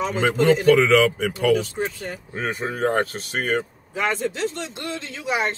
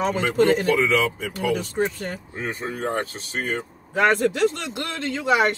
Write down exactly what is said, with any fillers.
We'll put, put it, it up and post. The description. Yeah, so you guys can see it. Guys, if this look good to you guys,